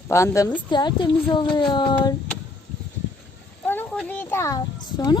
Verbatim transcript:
Pandamız tertemiz oluyor. Onu kuruyu da al. Sonra